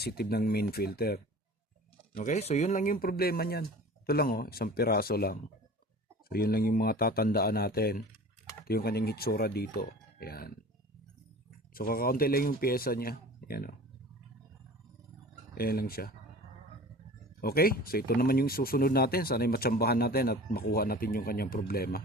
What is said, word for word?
positive ng main filter. Okay, so yun lang yung problema niyan. Ito lang oh, isang piraso lang. So yun lang yung mga tatandaan natin. Ito yung kanyang hitsura dito. Ayan. So kakaunti lang yung pyesa niya. Ayan oh. Ayan lang siya. Okay, so ito naman yung susunod natin. Sana'y matsambahan natin at makuha natin yung kanyang problema.